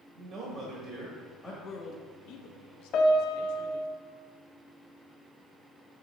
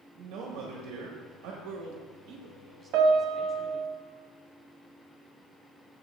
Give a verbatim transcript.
No, mother dear. I will eat the